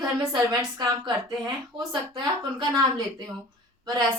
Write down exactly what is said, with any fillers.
घर में सर्वेंट्स काम करते हैं, हो सकता है आप उनका नाम लेते हो, पर ऐसा